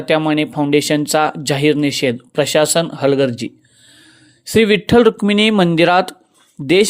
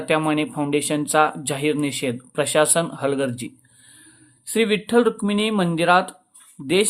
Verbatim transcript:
तात्या माने फाउंडेशनचा जाहीर निषेध, प्रशासन हलगर्जी. श्री विठ्ठल रुक्मिणी मंदिरात देश